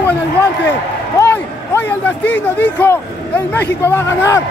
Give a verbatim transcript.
En el guante. Hoy, hoy el destino dijo, el México va a ganar.